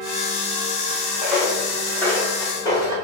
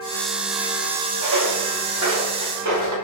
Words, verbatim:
(no speech)